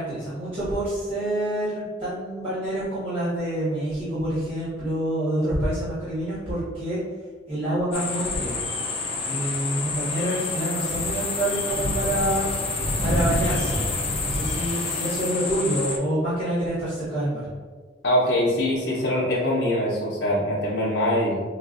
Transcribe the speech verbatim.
utilizan mucho por ser tan balnearias como las de México, por ejemplo, o de otros países más caribeños, porque el agua acá es muy fría. Y los balnearios al final no son muy amigables para, para bañarse. No sé si, si eso es lo tuyo, o más que nada querer estar cerca del mar. Ah, ok, sí, sí, se lo es lo mío eso, o sea, meterme al mar y